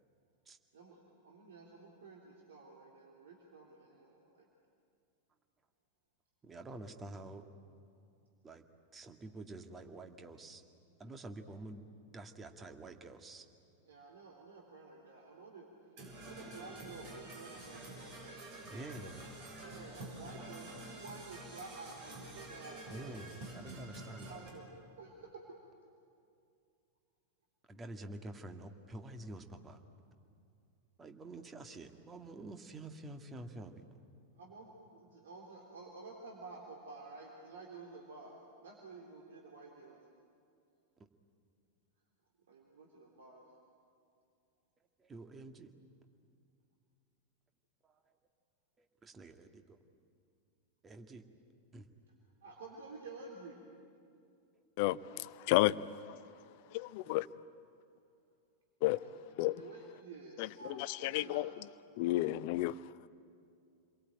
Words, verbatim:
I'm gonna, I'm gonna have some friends installed right now. The Richard on me like. Yeah, I don't understand how, like, some people just like white girls. I know some people who that's their type, white girls. Yeah, I know. I know a friend like that. I know that. Yeah. Yeah, I don't understand that. I got a Jamaican friend. Oh, her white girls, papa. Like, but me tell you, I'm fian, fian, fian, fian. That's where you go get the white girls. Like, you go to the bars. Yo, A M G. This nigga, there you go. A M G. Yo, Charlie. What? What? What? Yeah, nigga.